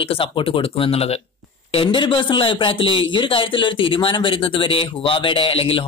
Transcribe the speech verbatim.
Support കൊടുക്കുമെന്നുള്ളത്. എന്റെ ഒരു personal അഭിപ്രായത്തിൽ ഈ ഒരു കാര്യത്തിൽ ഒരു തീരുമാനം വരുന്നത് വരെ ഹുവാവേയുടെ അല്ലെങ്കിൽ